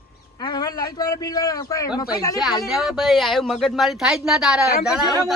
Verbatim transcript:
હા હવે લાઈટ વાળા બિલ વાળા કોઈ મફત આલે ભાઈ આયો મગજ મારી થાય જ ના તારા